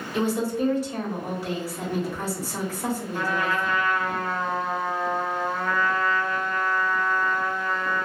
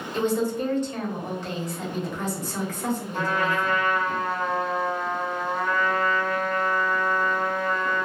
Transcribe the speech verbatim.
It was those very terrible old days that made the present so excessively delightful.